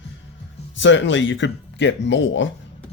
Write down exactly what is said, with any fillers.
Certainly you could get more,